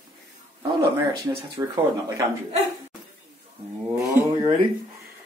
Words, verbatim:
Oh look, Mary actually knows how to record, not like Andrew. Whoa, you ready?